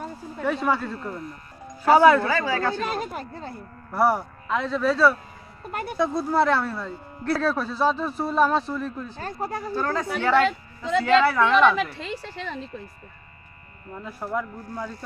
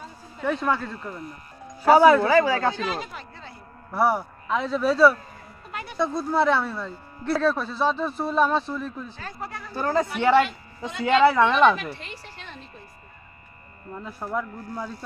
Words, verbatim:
এই সমাকে দুঃখ করেন না সবাই বলাই বলাই কাছে হ্যাঁ আর এই যে ভেজো তো গুদ মারে আমি মারি গিয়ে কইছে যত চুল আমার চুলই করিস তোর না সিয়ারাই তো সিয়ারাই ঝামেলা আছে মানে সবার গুদ মারি